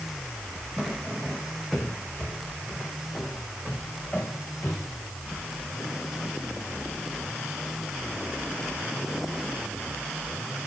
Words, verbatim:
(no speech)